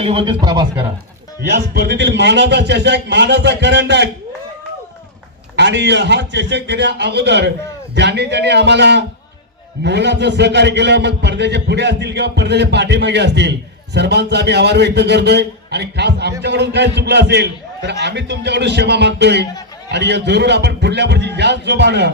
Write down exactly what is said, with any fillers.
प्रवास करा. या स्पर्धेतील मानाचा चषक, मानाचा करंडक आणि हा चषक देण्या अगोदर ज्यांनी ज्यांनी आम्हाला मोलाचं सहकार्य केलं, मग पडद्याचे पुढे असतील किंवा पडद्याच्या पाठीमागे असतील, सर्वांचा आम्ही आभार व्यक्त करतोय. आणि खास आमच्याकडून काय चुकलं असेल तर आम्ही तुमच्याकडून क्षमा मागतोय. आणि जरूर आपण पुढल्या वर्षी याच जोमानं